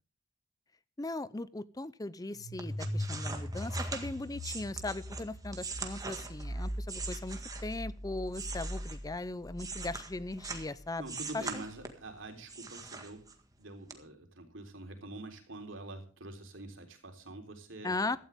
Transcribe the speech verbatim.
Não, no o tom que eu disse da questão da mudança foi bem bonitinho, sabe, porque no final das contas, assim, é uma pessoa que eu conheço há muito tempo, se eu vou brigar eu é muito gasto de energia, sabe. Não, tudo bem, Faça mas a a desculpa você deu deu, hã, tranquilo, você não reclamou, mas quando ela trouxe essa insatisfação você Ah